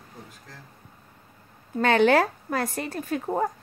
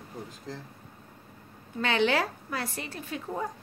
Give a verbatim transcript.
Hvor det skal. Malle, må jeg se din figur?